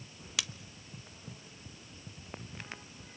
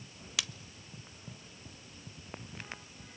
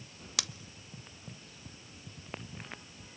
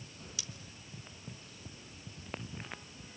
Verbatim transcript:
(no speech)